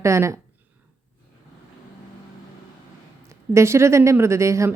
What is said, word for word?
ദശരഥൻ്റെ മൃതദേഹം